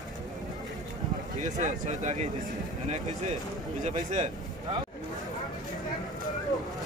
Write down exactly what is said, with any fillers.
ঠিক আছে ছয়টা আগেই দিছি মানে এক হয়েছে বুঝে পাইছে